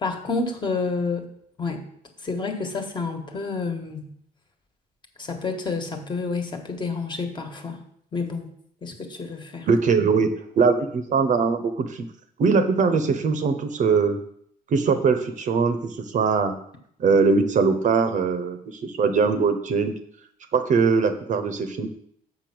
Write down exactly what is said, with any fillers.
Par contre, euh, ouais, c'est vrai que ça, c'est un peu, euh, ça peut être, ça peut, oui, ça peut déranger parfois. Mais bon, qu'est-ce que tu veux faire? Lequel, oui. La vie du sang dans beaucoup de films. Oui, la plupart de ces films sont tous, euh, que ce soit Pulp Fiction, que ce soit euh, Les Huit Salopards, euh, que ce soit Django Unchained. Je crois que la plupart de ces films.